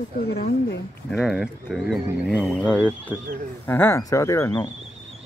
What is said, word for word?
Este grande. Mira este, Dios mío, mira este. Ajá, ¿se va a tirar? No.